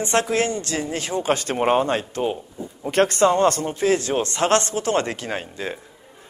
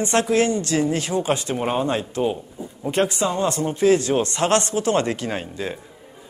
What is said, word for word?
検索エンジンに評価してもらわないとお客さんはそのページを探すことができないんで、